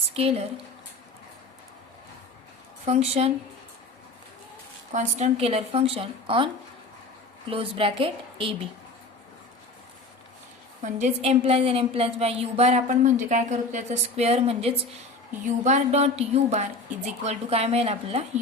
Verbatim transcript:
Scalar function, constant scalar function on close bracket A B. म्हणजेच implies and implies by u bar आपण म्हणजे काय करतो त्याचा स्क्वेअर म्हणजेच u bar dot u bar is equal to काय मिळेल आपल्याला